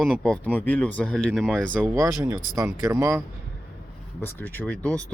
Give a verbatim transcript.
По автомобілю взагалі немає зауважень. От стан керма, безключовий доступ.